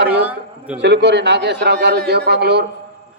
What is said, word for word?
చిలుకూరి నాగేశ్వరరావు గారు జేపంగళూరు